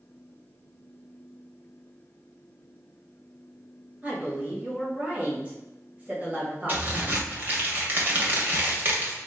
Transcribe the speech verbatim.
I believe you're right, said the lover thoughtfully.